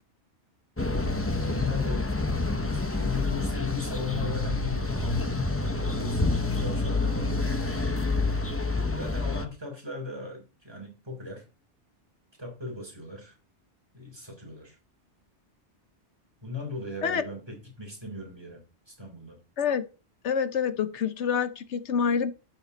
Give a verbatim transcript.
Zaten online kitapçılarda yani popüler kitapları basıyorlar, e, satıyorlar. Bundan dolayı herhalde Evet, ben pek gitmek istemiyorum bir yere İstanbul'da. evet, evet, evet. O kültürel tüketim ayrı